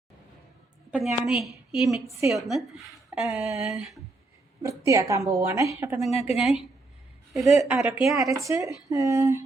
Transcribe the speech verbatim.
അപ്പം ഞാൻ ഈ മിക്സി ഒന്ന് വൃത്തിയാക്കാൻ പോവുകയാണേ. അപ്പം നിങ്ങൾക്ക് ഞാൻ ഇത് ആരൊക്കെ അരച്ച്